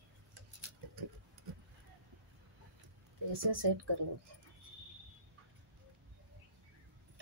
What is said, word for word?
ऐसे सेट करेंगे।